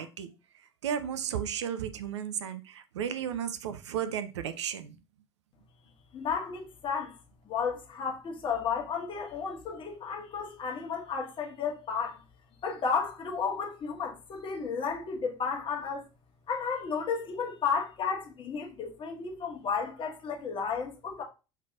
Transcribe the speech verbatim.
society. They are more social with humans and rely on us for food and protection. That makes sense. Wolves have to survive on their own, so they can't trust anyone outside their pack. But dogs grew up with humans, so they learn to depend on us. And I've noticed even bad cats behave differently from wild cats like lions or cow.